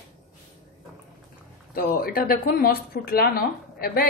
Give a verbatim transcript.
तो इटा देखुन मस्त फुटला न एबे